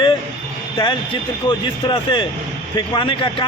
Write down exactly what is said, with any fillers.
तैल चित्र को जिस तरह से फेंकवाने का काम